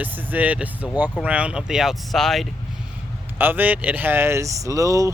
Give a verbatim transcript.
This is it. This is a walk around of the outside of it. It has little